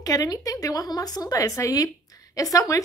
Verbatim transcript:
querendo entender uma arrumação dessa. Aí essa mãe